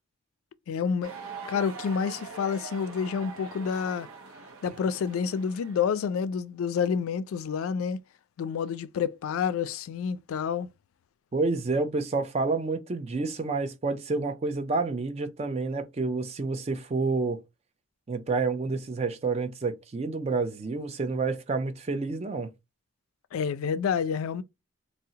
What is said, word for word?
É uma... Cara, o que mais se fala, assim, eu vejo é um pouco da, da procedência duvidosa, né? Dos, dos alimentos lá, né? Do modo de preparo, assim, e tal. Pois é, o pessoal fala muito disso, mas pode ser alguma coisa da mídia também, né? Porque o- se você for entrar em algum desses restaurantes aqui do Brasil, você não vai ficar muito feliz, não. É verdade, é real...